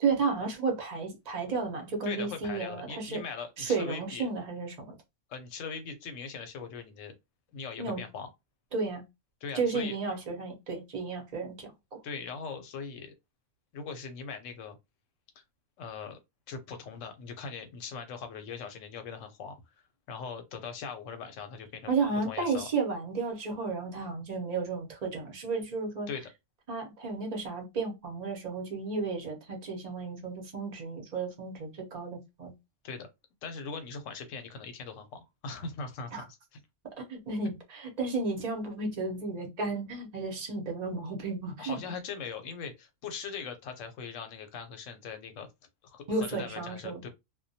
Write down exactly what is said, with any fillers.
对，它好像是会排排掉的嘛，就跟 对的，会 V C 一样的，排掉的。你它是你买了，你吃水了维 溶 B，性的还是什么的？呃，你吃了维 B 最明显的效果就是你的尿液会变尿，黄。对呀，对呀，这是营所以养学上，对，这营养学上讲过。对，然后所以如果是你买那个呃就是普通的，你就看见你吃完之后，好比说一个小时，你的尿变得很黄，然后等到下午或者晚上，它就变成而且好不像代同颜色了。谢完掉之后，然后它好像就没有这种特征了，是不是？就是说对的，它它有那个啥变黄的时候，就意味着它这相当于说是峰值，你说的峰值最高的时候。对的。但是如果你是缓释片，你可能一天都很黄。那你但是你这样不会觉得自己的肝还是肾得了毛病吗？好像还真没有，因为不吃这个，它才会让那个肝和肾在那个核有损核子蛋白产生，伤是吗？对